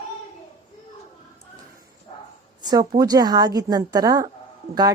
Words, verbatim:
so ಪೂಜೆ ಆಗಿದ ನಂತರ ಗಾಡಿ